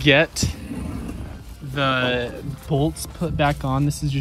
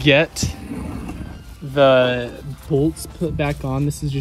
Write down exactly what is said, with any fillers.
get the bolts put back on. This is just